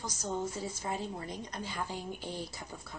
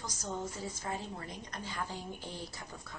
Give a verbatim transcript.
Soul's, it is Friday morning. I'm having a cup of coffee.